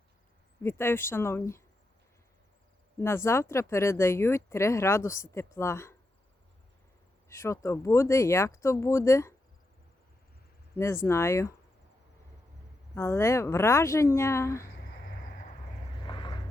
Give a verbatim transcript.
Вітаю, шановні! На завтра передають три градуси тепла. Що то буде, як то буде, не знаю. Але враження